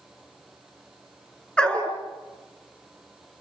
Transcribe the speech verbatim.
(no speech)